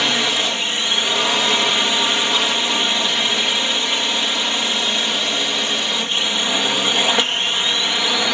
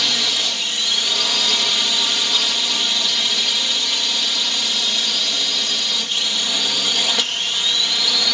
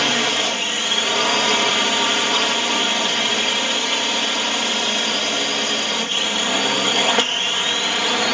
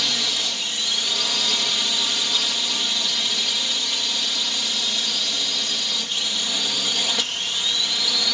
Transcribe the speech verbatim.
(no speech)